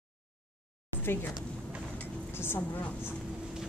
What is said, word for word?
figure to somewhere else.